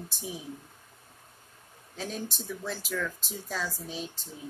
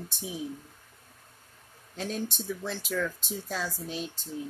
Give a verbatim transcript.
seventeen and into the winter of two thousand eighteen.